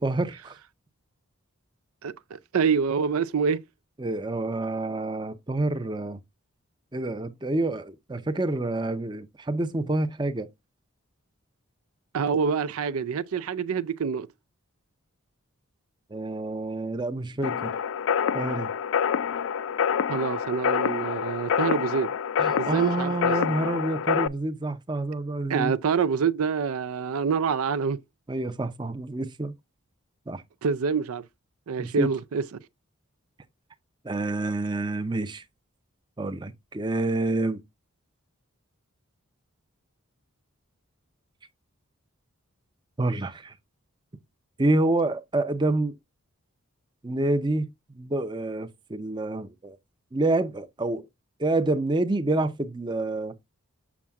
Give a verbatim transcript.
طاهر. ايوه، هو بقى اسمه ايه؟ إيه، آه، طاهر. آه، ايه ده؟ ايوه فاكر. آه، حد اسمه طاهر حاجه. هو بقى الحاجه دي، هات لي الحاجه دي هديك النقطه. آه لا مش فاكر. طاهر ايه؟ خلاص انا آه، طاهر ابو زيد. ازاي مش عارفه اه يا اصلا؟ نهار ابيض، طارق أبو زيد، صح صح صح صح يعني زيد. طاهر ابو زيد ده آه، نار على العالم. ايوه صح صح زيد، صح. انت ازاي مش عارف؟ ماشي نسيت. يلا اسال. آه ماشي. اقول لك. آه اقول لك ايه هو اقدم نادي ض- آه، في ال- لعب، او اقدم نادي بيلعب في ال-